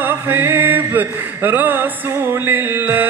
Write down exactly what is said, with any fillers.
رسول الله